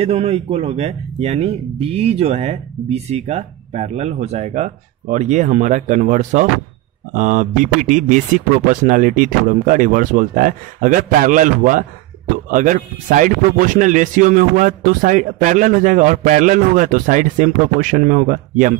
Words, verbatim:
ये दोनों इक्वल हो गए, यानी बी जो है बीसी का पैरेलल हो जाएगा। और ये हमारा converse of BPT basic proportionality theorem का रिवर्स बोलता है। अगर पैरेलल हुआ तो अगर साइड प्रोपोर्शनल रेशियो में हुआ तो साइड पैरेलल हो जाएगा, और पैरेलल होगा तो साइड सेम प्रोपोर्शन में होगा। ये हम